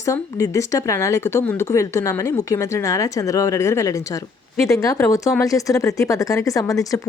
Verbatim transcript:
నిర్దిష్ట ప్రణాళికతో ముందుకు వెళ్తున్నామని ముఖ్యమంత్రి నారా చంద్రబాబు నాయుడు గారు వెల్లడించారు. ఈ విధంగా ప్రభుత్వం అమలు చేస్తున్న ప్రతి పథకానికి సంబంధించిన